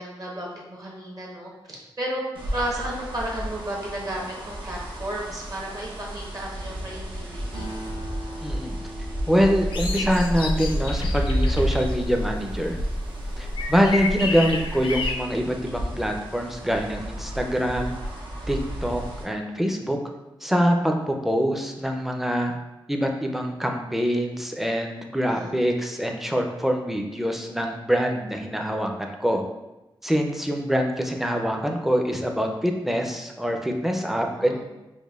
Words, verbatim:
Yang nabanggit mo kanina 'no. Pero, ah, sa anong paraan mo ba ginagamit 'tong platforms para maipakita ang iyong creativity? Mm. Well, umpisahan natin 'no, sa pagiging social media manager. Bale ginagamit ko yung mga iba't ibang platforms gaya ng Instagram, TikTok, and Facebook sa pagpo-post ng mga iba't ibang campaigns and graphics and short form videos ng brand na hinahawakan ko. Since yung brand kasi na hawakan ko is about fitness or fitness app,